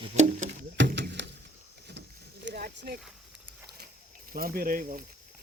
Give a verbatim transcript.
ఇది rot snake.